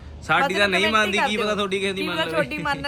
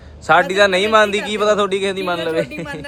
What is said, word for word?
ਸਾਡੀ ਤਾਂ ਨਹੀਂ ਮੰਨਦੀ, ਕੀ ਪਤਾ ਤੁਹਾਡੀ ਕਿਸੇ ਦੀ ਮੰਨ ਲਵੇ।